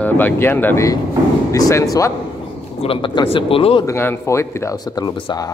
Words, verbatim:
bagian dari desain SWAT ukuran empat kali sepuluh dengan void tidak usah terlalu besar.